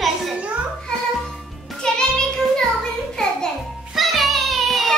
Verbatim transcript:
Hello. Today we come to open the present.